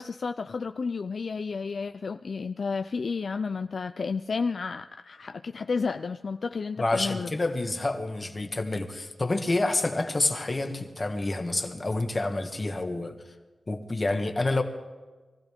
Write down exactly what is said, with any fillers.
السلطة الخضرا كل يوم هي هي هي, هي فيقوم إيه انت في ايه يا عم؟ ما انت كإنسان ع- اكيد هتزهق، ده مش منطقي اللي انت بتعمله عشان ده. كده بيزهقوا مش بيكملوا. طب انت ايه احسن اكله صحيه انت بتعمليها مثلا او انت عملتيها و... ويعني انا لو